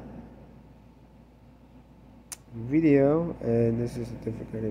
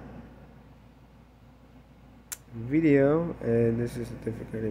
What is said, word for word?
video, and this is the difficulty.